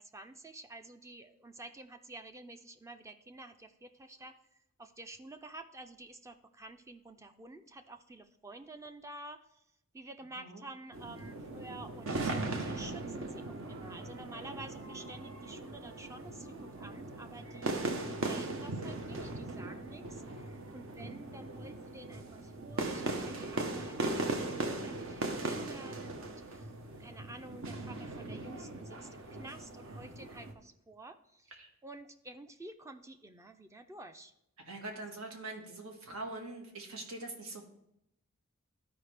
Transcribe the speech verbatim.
zwanzig, also die, und seitdem hat sie ja regelmäßig immer wieder Kinder, hat ja vier Töchter auf der Schule gehabt, also die ist dort bekannt wie ein bunter Hund, hat auch viele Freundinnen da, wie wir gemerkt haben ähm, früher, und die schützen sie auch immer. Also normalerweise verständigt die Schule dann schon das Jugendamt, aber die machen das halt nicht, die sagen nichts, und wenn, dann wollen sie denen etwas vor, keine Ahnung, der Vater von der Jüngsten sitzt im Knast und beugt denen halt was vor, und irgendwie kommt die immer wieder durch. Mein Gott, dann sollte man so Frauen, ich verstehe das nicht so